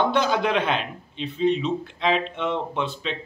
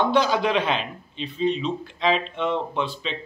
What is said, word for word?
On the other hand, if we look at a perspective